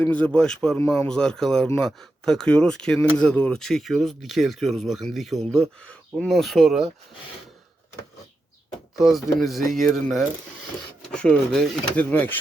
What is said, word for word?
Elimizi baş parmağımızı arkalarına takıyoruz. Kendimize doğru çekiyoruz. Dikeltiyoruz. Bakın dik oldu. Bundan sonra tazdimizi yerine şöyle ittirmek